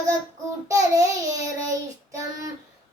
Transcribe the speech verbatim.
കൂട്ടരെ ഏറെ ഇഷ്ടം